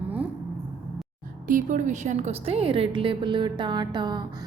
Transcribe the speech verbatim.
tea పొడి విషయానికి వస్తే రెడ్ లేబుల్, టాటా,